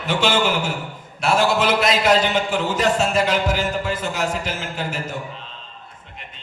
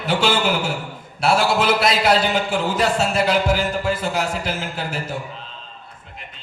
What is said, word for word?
नको नको नको दादा को बोलो काही काळजी मत करू, उद्या संध्याकाळपर्यंत पैसे का सेटलमेंट कर देतो.